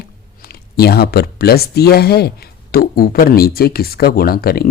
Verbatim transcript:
यहाँ पर प्लस दिया है तो ऊपर नीचे किसका गुणा करेंगे?